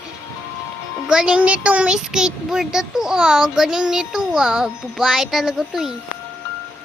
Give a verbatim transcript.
Galing nitong may skateboard na to ah. Galing nito ah. Babae talaga to eh.